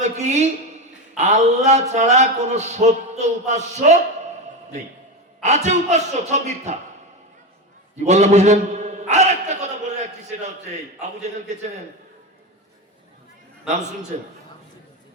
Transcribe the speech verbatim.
কি আল্লাহ ছাড়া কোন সত্য উপাস্য নেই, আছে উপাস্য সব মিথ্যা। কি বললাম বুঝলেন? আর একটা কথা বলে রাখছি, সেটা হচ্ছে আবু জেহেলকে চেনেন? নাম শুনছেন?